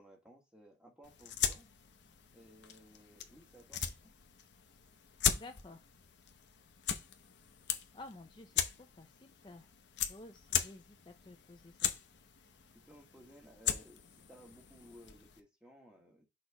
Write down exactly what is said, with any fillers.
Réponse. Un point pour toi. Et... Oui, c'est à toi maintenant. D'accord. Oh mon Dieu, c'est trop facile ça. Rose, j'hésite à te poser ça. Tu peux me poser, euh, si tu as beaucoup euh, de questions, euh,